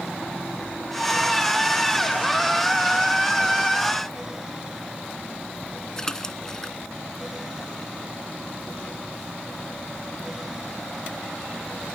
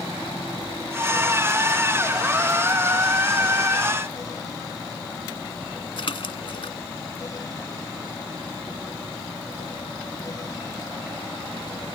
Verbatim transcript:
(no speech)